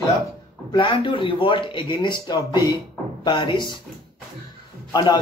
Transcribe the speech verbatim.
club plan to revolt against of the Paris and